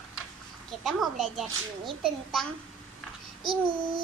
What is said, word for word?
Kita mau belajar ini tentang ini.